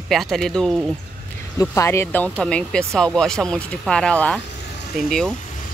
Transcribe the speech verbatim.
perto ali do, do paredão também, o pessoal gosta muito de parar lá, entendeu?